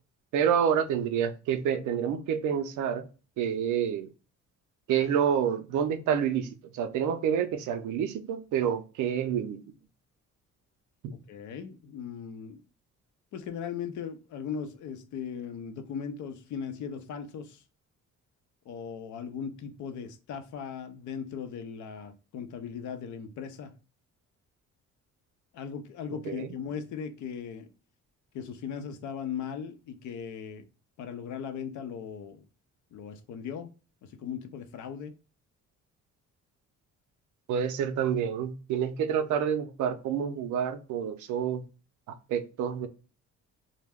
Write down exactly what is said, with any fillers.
Pero ahora tendrías que, pe- tendremos que pensar que, qué es lo, dónde está lo ilícito. O sea, tenemos que ver que sea algo ilícito, pero ¿qué es lo ilícito? Ok. Mm, pues generalmente algunos este, documentos financieros falsos o algún tipo de estafa dentro de la contabilidad de la empresa. Algo, que- algo Ok, que, que muestre que, que sus finanzas estaban mal y que para lograr la venta lo, lo escondió, así como un tipo de fraude. puede ser también. Tienes que tratar de buscar cómo jugar con esos aspectos